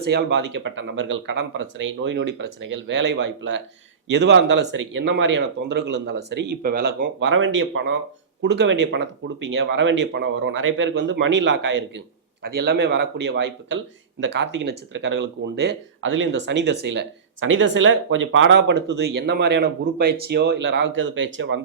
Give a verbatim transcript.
செயல் பாதிக்கப்பட்ட நபர்கள் கடன் பிரச்சனை, நோய் நொடி பிரச்சனைகள், வேலை வாய்ப்பில் எதுவாக இருந்தாலும் சரி, என்ன மாதிரியான தொந்தரவுகள் இருந்தாலும் சரி இப்போ விலகும். வர வேண்டிய பணம், கொடுக்க வேண்டிய பணத்தை கொடுப்பீங்க, வர வேண்டிய பணம் வரும். நிறைய பேருக்கு வந்து மணி லாக் ஆகிருக்கு, அது எல்லாமே வரக்கூடிய வாய்ப்புகள் இந்த கார்த்திகை நட்சத்திரக்காரர்களுக்கு உண்டு. அதுலேயும் இந்த சனி தசையில் சனி தசையில் கொஞ்சம் பாடாப்படுத்துது. என்ன மாதிரியான குரு பயிற்சியோ இல்லை ராகுகேது பயிற்சியோ வந்து